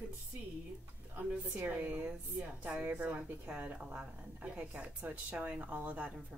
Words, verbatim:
could see under the series title. Yes, Diary exactly. of a Wimpy Kid eleven. Okay, yes. Good. So it's showing all of that information.